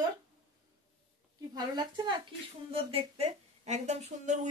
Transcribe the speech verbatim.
কি ভালো লাগছে না, কি সুন্দর দেখতে, একদম সুন্দর।